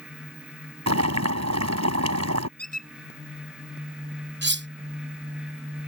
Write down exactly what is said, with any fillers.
(no speech)